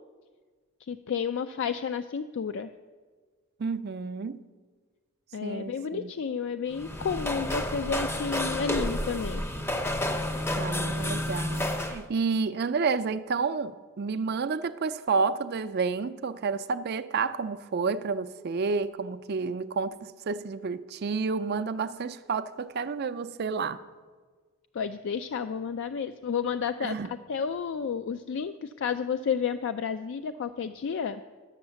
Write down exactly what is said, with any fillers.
que tem uma faixa na cintura. Uhum. É Sim, bem sim. bonitinho, é bem comum você ver aqui em anime também. Ah, legal. E, Andresa, então me manda depois foto do evento. Eu quero saber, tá? Como foi pra você, como que me conta se você se divertiu. Manda bastante foto que eu quero ver você lá. Pode deixar, eu vou mandar mesmo. Eu vou mandar até, até o- os links caso você venha para Brasília qualquer dia.